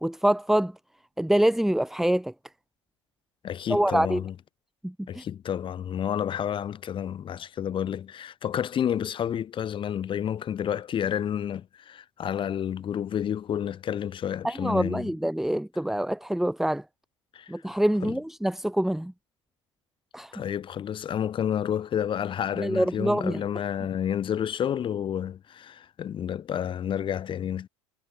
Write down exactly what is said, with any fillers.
وتفضفض، ده لازم يبقى في حياتك، أكيد دَوّر عليه. طبعًا، أكيد طبعًا، ما هو أنا باحاول أعمل كده، عشان كده باقول لِك فكّرتيني بأصحابي بتوع زمان، والله ممكن دلوقتي أرن على الجروب فيديو كول نتكلم شوية قبل ما أيوه والله، أنام. ده ب بتبقى أوقات حلوة فعلًا، ما خل تحرموش نفسكم منها. طيب خلاص، أنا ممكن أروح كده بقى ألحق أرن يالّا روح عليهم لهم قبل يالّا. ما ينزلوا الشغل، ونبقى نرجع تاني نت